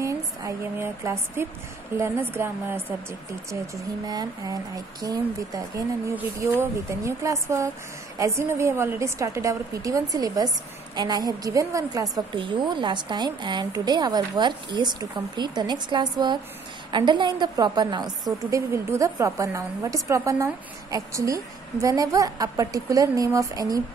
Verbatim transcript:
Friends, I am your class fifth learners grammar subject teacher Juhi ma'am, and I came with again a new video with a new classwork. As you know, we have already started our P T one syllabus and I have given one classwork to you last time, and today our work is to complete the next classwork. Underline the proper nouns. So today we will do the proper noun. What is proper noun? Actually, whenever a particular name of any